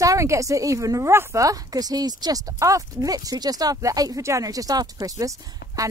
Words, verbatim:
Darren gets it even rougher because he's just after, literally just after the eighth of January, just after Christmas, and